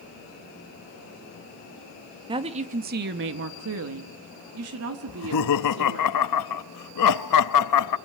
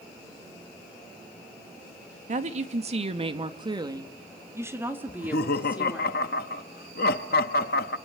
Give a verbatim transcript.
Now that you can see your mate more clearly, you should also be able to see more.